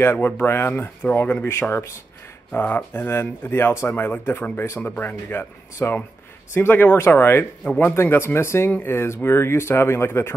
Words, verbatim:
at what brand. They're all going to be Sharps. Uh, and then the outside might look different based on the brand you get. So seems like it works all right. The one thing that's missing is we're used to having like the